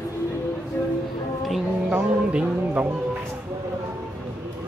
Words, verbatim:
Ding dong, ding dong.